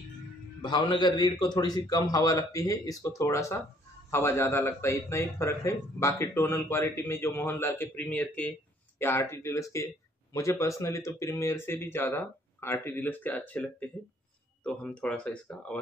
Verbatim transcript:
Bhavnagar read को थोड़ी सी कम हवा लगती है, इसको थोड़ा सा हवा ज़्यादा लगता है, इतना ही फर्क है। बाकी टोनल क्वालिटी में जो मोहनलाल के प्रीमियर के या आरटी डीलक्स के, मुझे पर्सनली तो प्रीमियर से भी ज़्यादा आरटी डीलक्स के अच्छे लगते हैं, तो हम थोड़ा सा इसका आवाज़